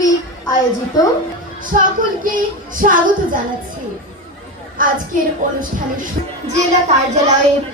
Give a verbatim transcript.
আয়োজিত সকলকে স্বাগত জানাচ্ছি। আজকের অনুষ্ঠানে জেলা কার্যালয়ের